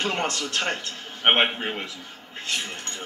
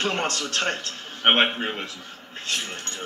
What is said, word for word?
put them on so tight. I like realism.